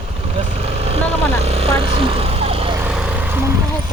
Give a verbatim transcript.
बघा मला पाडशिंक मग काय